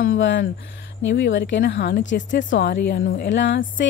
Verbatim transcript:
Someone, నీవు ఎవరికైనా హాని చేస్తే సారీ అను. ఎలా? సే